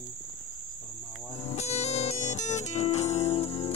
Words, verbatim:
Dermawan.